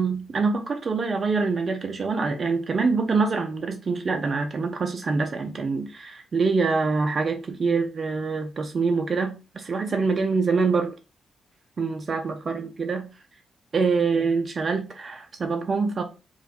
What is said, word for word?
انا فكرت والله اغير المجال كده شويه، وانا يعني كمان بغض النظر عن مدرسة انجليزي، لا ده انا كمان تخصص هندسه، يعني كان ليا حاجات كتير آه، تصميم وكده، بس الواحد ساب المجال من زمان برضه، من ساعه ما اتخرج كده آه، انشغلت بسببهم.